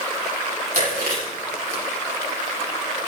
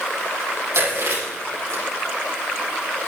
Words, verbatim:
(no speech)